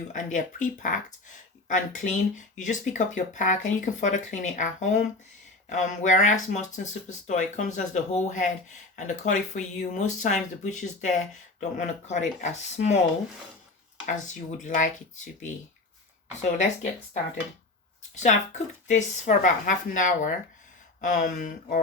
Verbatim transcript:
and they're pre-packed and clean. You just pick up your pack and you can further clean it at home. Um, whereas Mustang Superstore, it comes as the whole head and they cut it for you. Most times the butchers there don't want to cut it as small as you would like it to be. So let's get started. So I've cooked this for about half an hour um, or